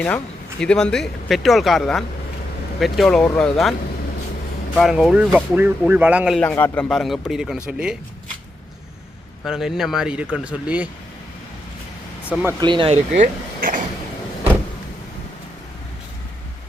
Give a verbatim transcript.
இது வந்து petrol car தான், பெட்ரோல் ஓடுறது தான். பாருங்கள் உள் உள் உள் வளங்கள் எல்லாம் காட்டுறேன் பாருங்கள் எப்படி இருக்குன்னு சொல்லி. பாருங்கள் என்ன மாதிரி இருக்குன்னு சொல்லி செம்ம க்ளீனாக இருக்குது.